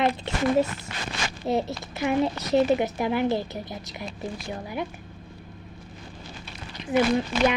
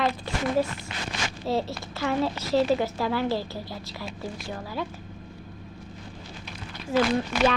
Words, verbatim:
Etkisinde e, iki tane şey de göstermem gerekiyor çıkarttığı video olarak. Size diğer